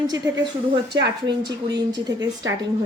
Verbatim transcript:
ইঞ্চি থেকে শুরু হচ্ছে, আঠেরো ইঞ্চি কুড়ি ইঞ্চি থেকে স্টার্টিং